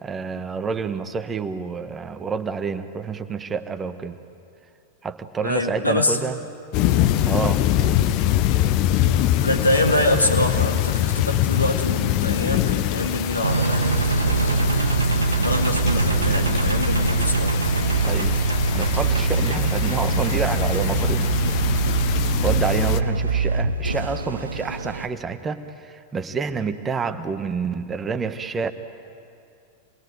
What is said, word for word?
آه، الراجل النصيحي و- ورد علينا، رحنا شفنا الشقة بقى وكده، حتى اضطرينا ده ساعتها ده بس. ناخدها. اه. كانت ايام رايقه بصراحه. شفت دلوقتي من ايام ايام طبعا. خرجنا في كل يعني ايام كانت بصراحه. ايوه، انا افتكرت الشقة اللي احنا خدناها اصلا دي على على ما اعتقد رد علينا ورحنا نشوف الشقة. الشقة اصلا ما كانتش احسن حاجة ساعتها، بس احنا من التعب ومن الرمية في الشارع